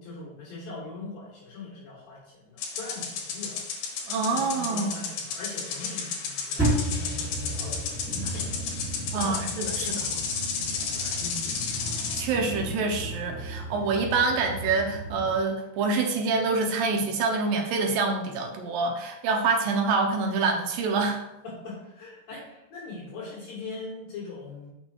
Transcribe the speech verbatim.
就是我们的学校游泳馆学生也是要花钱的，虽然你便宜了，哦，而且容易啊，是的，是的。 确实确实，哦，我一般感觉，呃，博士期间都是参与学校那种免费的项目比较多，要花钱的话，我可能就懒得去了。哎，那你博士期间这种